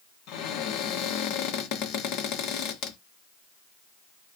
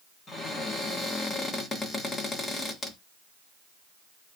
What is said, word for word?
(no speech)